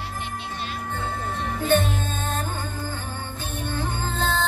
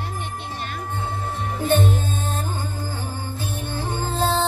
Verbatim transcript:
(no speech)